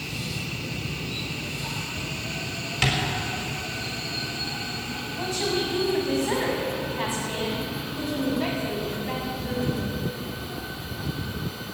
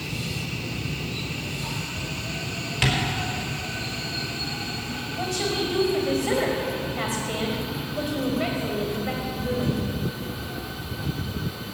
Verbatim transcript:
What should we do for dessert? asked Anne, looking in gratefully at Rebecca Moon.